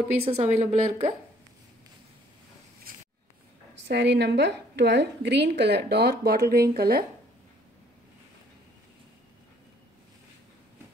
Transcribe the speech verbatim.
Pieces அவைலபிளா இருக்கு. Saree number twelve, green color, dark bottle green color.